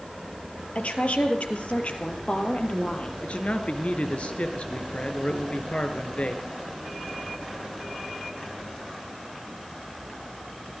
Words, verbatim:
A treasure which we search for far and wide. It should not be kneaded as stiff as wheat bread, or it will be hard when baked.